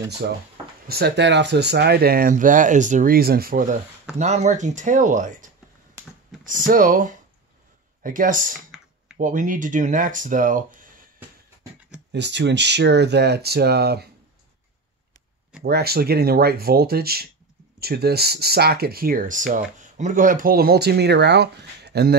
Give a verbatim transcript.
And so we'll set that off to the side, and that is the reason for the non-working tail light. So I guess what we need to do next, though, is to ensure that uh, we're actually getting the right voltage to this socket here. So I'm going to go ahead and pull the multimeter out, and then